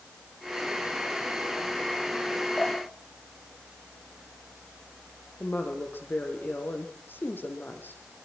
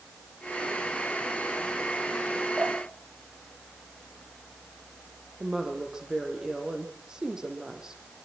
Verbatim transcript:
The mother looks very ill and seems a nice